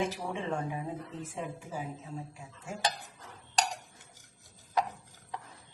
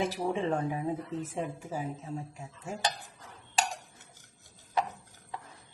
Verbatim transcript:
ചൂടുള്ളതുകൊണ്ടാണ് ഇത് പീസ് എടുത്ത് കാണിക്കാൻ പറ്റാത്തത്.